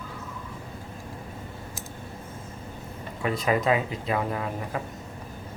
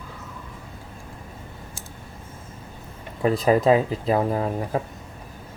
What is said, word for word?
ก็จะใช้ได้อีกยาวนานนะครับ